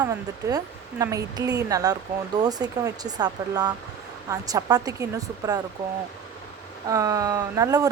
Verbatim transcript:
வந்துட்டு நம்ம இட்லி நல்லாயிருக்கும், தோசைக்கும் வச்சு சாப்பிட்லாம், சப்பாத்திக்கு இன்னும் சூப்பராக இருக்கும். நல்ல ஒரு